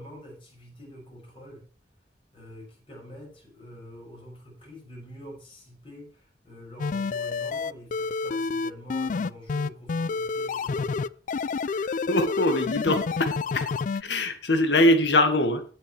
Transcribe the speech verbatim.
d'activités de contrôle euh, qui permettent euh, aux entreprises de mieux anticiper euh, leur environnement et faire face également à des enjeux de conformité. Oh, mais dis donc. Ça, là, il y a du jargon, hein.